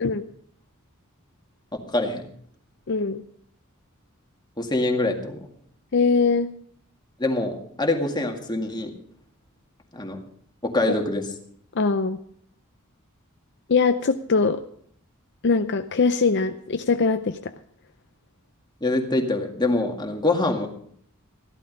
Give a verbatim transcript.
うん。分かれへん。うん。ごせんえんぐらいだと思う。へえ。でも、あれごせんえんは普通に、あの、お買い得です。ああ。いや、ちょっと、なんか悔しいな。行きたくなってきた。いや、絶対行った方がいい。でも、あの、ご飯を